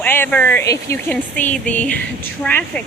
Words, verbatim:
However, if you can see the traffic